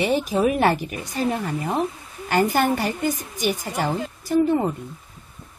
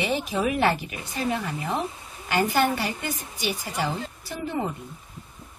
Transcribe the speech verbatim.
겨울나기를 설명하며 안산 갈대습지에 찾아온 청둥오리.